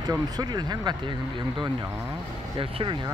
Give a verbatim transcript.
좀 수리를 한 것 같아요, 영도는요. 수리를 해가